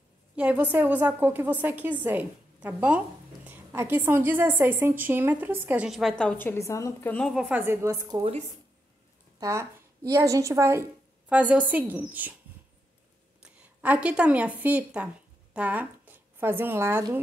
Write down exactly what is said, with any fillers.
E aí, você usa a cor que você quiser, tá bom? Aqui são dezesseis centímetros que a gente vai estar utilizando, porque eu não vou fazer duas cores, tá? E a gente vai fazer o seguinte. Aqui tá minha fita, tá? Vou fazer um lado